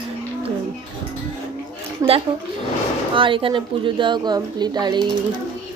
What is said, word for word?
দেখো। আর এখানে পুজো দেওয়া কমপ্লিট। আর এই